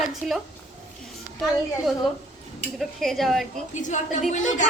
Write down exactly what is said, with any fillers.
ছিল তো বললো দুটো খেয়ে যাও আর কি। দীপ্ত